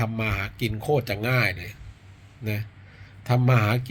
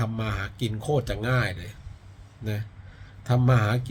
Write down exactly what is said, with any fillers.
ทำมาหากินโคตรจะง่ายเลยนะทำมาหา